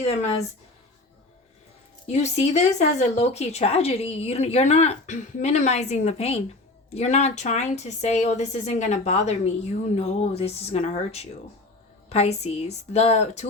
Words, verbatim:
them as, you see this as a low-key tragedy. You, you're not minimizing the pain. You're not trying to say, oh, this isn't going to bother me. You know this is going to hurt you. Pisces. The two